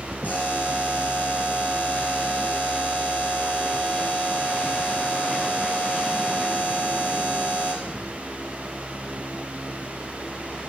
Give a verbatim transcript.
(no speech)